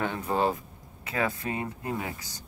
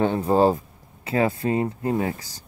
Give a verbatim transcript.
involve caffeine. Hey, Mix.